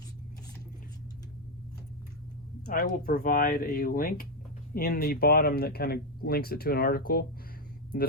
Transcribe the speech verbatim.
I will provide a link in the bottom that kind of links it to an article that